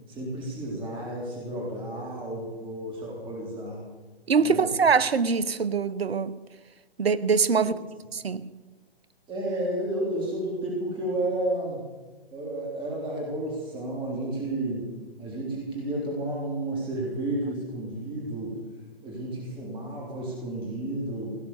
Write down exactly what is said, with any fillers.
sem precisar se drogar ou se alcoolizar. E o que você acha disso, do, do- de- desse movimento, assim? É, eu, eu sou do tempo que eu era, eu era da Revolução, a gente, a gente queria tomar uma cerveja escondido, a gente fumava escondido.